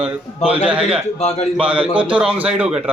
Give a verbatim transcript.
ਪੁਲ ਜਿਹਾ ਹੈਗਾ ਬਾਗ ਵਾਲੀ ਉੱਥੋਂ ਰੌਂਗ ਸਾਈਡ ਹੋ ਗਿਆ।